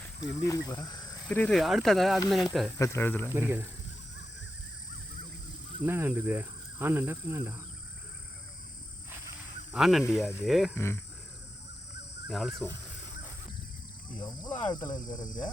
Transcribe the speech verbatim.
எப்படி இருக்குப்பா? சரி இரு அடுத்ததா அது மாதிரி அடுத்தது அடுத்த அடுத்துல இருக்காது. என்ன நண்டுது? ஆண் நண்டா பெண் நண்டா? ஆண் நண்டியா அது? ம் அலசுவோம். எவ்வளோ ஆழத்தில் இருக்காரு